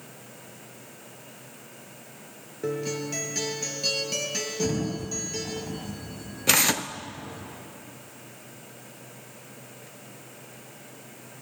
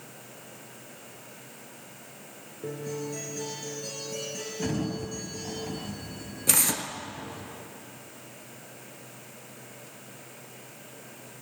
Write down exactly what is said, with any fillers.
(no speech)